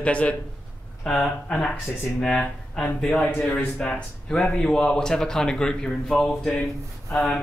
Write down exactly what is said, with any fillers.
There's a, uh, an axis in there, and the idea is that whoever you are, whatever kind of group you're involved in, um,